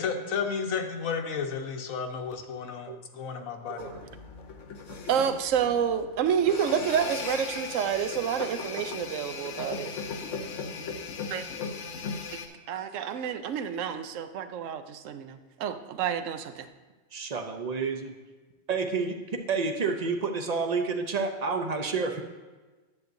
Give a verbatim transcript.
T- tell me exactly what it is, at least, so I know what's going on, what's going in my body. Uh, so, I mean, you can look it up. It's retatrutide. There's a lot of information available about it. I got, I'm in I'm in the mountains, so if I go out, just let me know. Oh, Abaya doing something. Shut up, Waze. Hey, can you, hey, Akira, can you put this uh, link in the chat? I don't know how to share it.